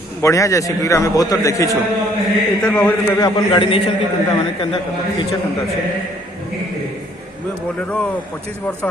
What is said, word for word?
बढ़िया जैसे कि आम बहुत देखी इतर बाबद कभी अपन गाड़ी नहीं माने फीचर के बोलेरो पच्चीस वर्ष